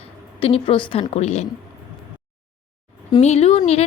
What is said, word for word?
তিনি প্রস্থান করিলেন। মিলু ও নীরেন